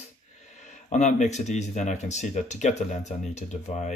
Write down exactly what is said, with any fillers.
And that makes it easy. Then I can see that to get the length I need to divide